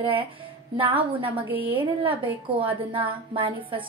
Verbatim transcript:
ನಾವು ನಮಗೆ ಏನೆಲ್ಲ ಬೇಕೋ ಅದನ್ನ ಮ್ಯಾನಿಫೆಸ್ಟ್